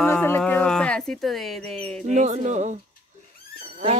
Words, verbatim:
No se le quedó un pedacito de... de, de no, ese. no.